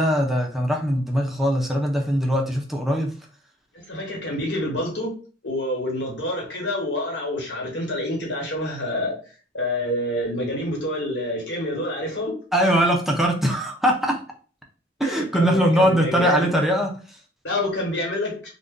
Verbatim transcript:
ده ده كان راح من دماغي خالص. الراجل ده فين دلوقتي؟ شفته قريب؟ لسه فاكر كان بيجي بالبلطو و- والنضاره كده واقرع وشعرتين طالعين كده شبه آه، آه، المجانين بتوع ال- الكيمياء دول، عارفهم. ايوه انا افتكرته. كنا احنا بنقعد وكان نتريق عليه بيعمل تريقه. لا، وكان بيعمل لك